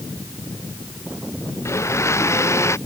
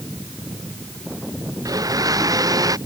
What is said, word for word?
(no speech)